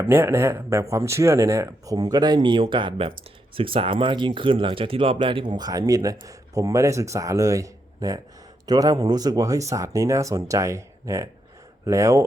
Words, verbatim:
แบบเนี้ยนะฮะแบบความเชื่อเนี่ยนะผมก็ได้มีโอกาสแบบศึกษามากยิ่งขึ้นหลังจากที่รอบแรกที่ผมขายมีดนะผมไม่ได้ศึกษาเลยนะจนกระทั่งผมรู้สึกว่าเฮ้ยศาสตร์นี้น่าสนใจนะแล้ว